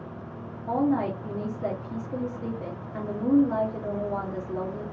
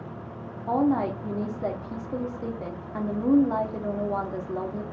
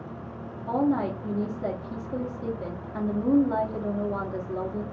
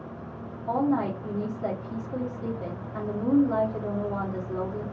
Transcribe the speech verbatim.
All night Eunice lay peacefully sleeping, and the moon lighted on Ruanda's lovely